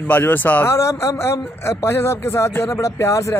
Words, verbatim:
बाजवा साहब और हम हम हम पाशा साहब के साथ जो है ना बड़ा प्यार से